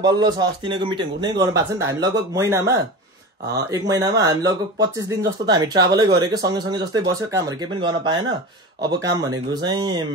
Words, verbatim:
बल्ल छ अस्तिनेको मिटिङ हुँदै गर्नु पाएको छ नि त। हामी लगभग महिनामा एक महिनामा हामी लगभग पच्चीस दिन जस्तो त हामी ट्राभलै गरेको, सँगै सँगै जस्तै बस्यो, कामहरु केही पनि गर्न पाएन। अब काम भनेको चाहिँ